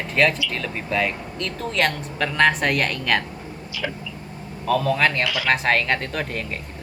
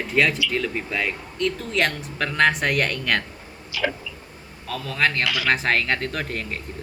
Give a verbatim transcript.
dia jadi lebih baik. Itu yang pernah saya ingat. Omongan yang pernah saya ingat itu ada yang kayak gitu.